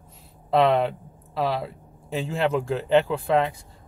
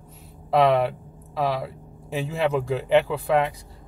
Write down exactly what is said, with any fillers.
uh, uh, and you have a good Equifax